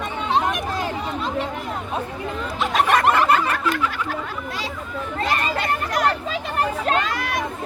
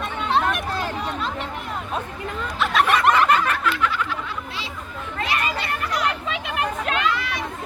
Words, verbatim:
Oh, sige na nga.